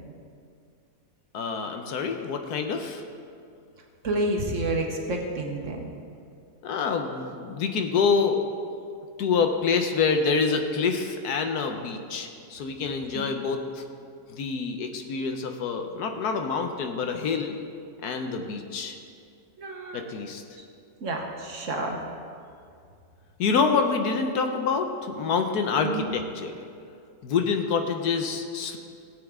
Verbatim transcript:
Uh, I'm sorry, what kind of? Place you're expecting then. Uh, we can go to a place where there is a cliff and a beach, so we can enjoy both the experience of a not not a mountain but a hill and the beach at least. Yeah, sure. You know what we didn't talk about? Mountain architecture, wooden cottages,